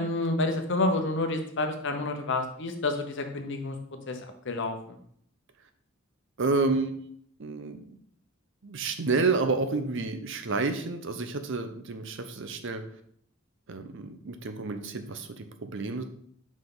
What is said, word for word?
Ähm, bei dieser Firma, wo du nur diese zwei bis drei Monate warst, wie ist da so dieser Kündigungsprozess abgelaufen? Ähm, hm, schnell, aber auch irgendwie schleichend. Also, ich hatte dem Chef sehr schnell, ähm, mit dem kommuniziert, was so die Probleme